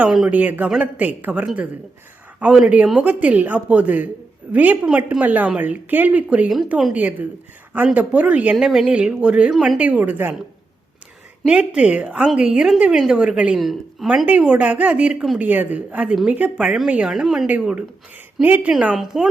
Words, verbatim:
அவனுடைய கவனத்தை கவர்ந்தது. அவனுடைய முகத்தில் அப்போது வியப்பு மட்டுமல்லாமல் கேள்விக்குறியும் தோன்றியது. அந்த பொருள் என்னவெனில் ஒரு மண்டை ஓடுதான். நேற்று அங்கு இறந்து விழுந்தவர்களின் மண்டை ஓடாக அது இருக்க முடியாது. அது மிக பழமையான மண்டை ஓடு. நேற்று நாம் போன